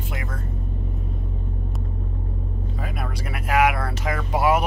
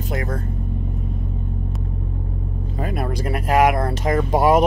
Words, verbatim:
flavor. All right, now we're just going to add our entire bottle